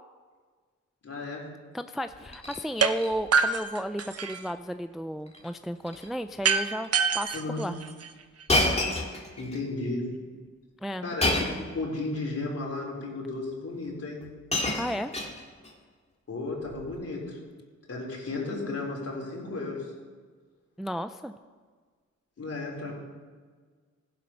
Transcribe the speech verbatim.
Ah, é? Tanto faz. Assim, eu, como eu vou ali para aqueles lados ali do onde tem o continente, aí eu já passo por lá. Entendi. É. Cara, tem um pudim de gema lá no Pingo Doce bonito, hein? Ah, é? Pô, tava bonito. Era de quinhentas gramas, tava cinco euros. Nossa. É, tá.